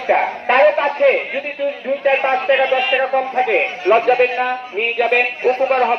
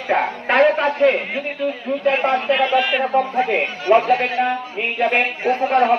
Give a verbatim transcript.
টাকা আছে যদি দুই চার পাঁচ টাকা দশ টাকা কম থাকে লজ্জা যাবেন না, নিয়ে যাবেন, উপকার হবে।